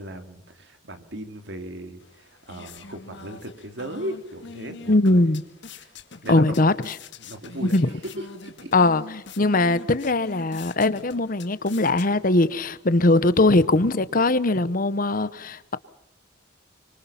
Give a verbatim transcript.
làm bản tin về uh, khủng hoảng lương thực thế giới kiểu thế. Ừm. Oh my god. Nó cũng vui lắm. Ờ, nhưng mà tính ra là ê mà cái môn này nghe cũng lạ ha, tại vì bình thường tụi tôi thì cũng sẽ có giống như là môn ờ,